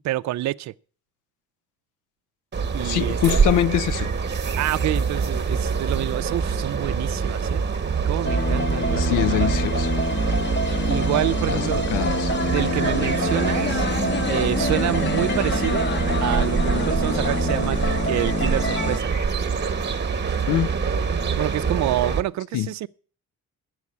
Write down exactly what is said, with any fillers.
pero con leche. Y sí, es... justamente es eso. Ah, ok, entonces es, es lo mismo. Es, uf, son buenísimas, ¿eh? Cómo me encantan. Sí, es delicioso. Igual, por ejemplo, del que me mencionas, eh, suena muy parecido a lo que nosotros acá que se llama el Kinder Sorpresa. Mm. Bueno, que es como, bueno, creo que sí. es